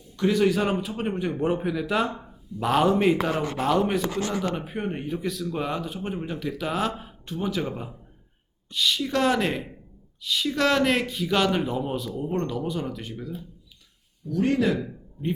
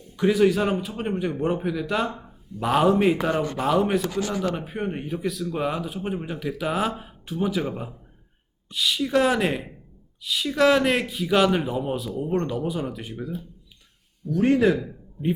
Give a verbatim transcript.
그래서 이 사람은 첫 번째 문장에 뭐라고 표현했다? 마음에 있다라고, 마음에서 끝난다는 표현을 이렇게 쓴 거야. 첫 번째 문장 됐다. 두 번째가 봐. 시간의, 시간의 기간을 넘어서, 오버를 넘어서는 뜻이거든. 우리는